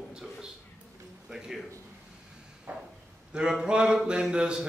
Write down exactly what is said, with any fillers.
to us. Thank you. There are private lenders